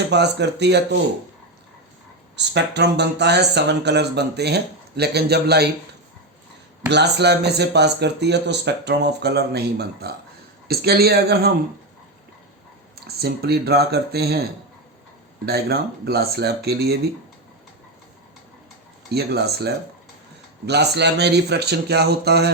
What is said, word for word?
पास करती है तो स्पेक्ट्रम बनता है, सेवन कलर्स बनते हैं, लेकिन जब लाइट ग्लास स्लैब में से पास करती है तो स्पेक्ट्रम ऑफ कलर नहीं बनता। इसके लिए अगर हम सिंपली ड्रा करते हैं डायग्राम ग्लास स्लैब के लिए भी, ये ग्लास स्लैब, ग्लास स्लैब में रिफ्रैक्शन क्या होता है,